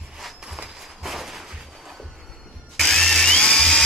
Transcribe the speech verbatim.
(no speech)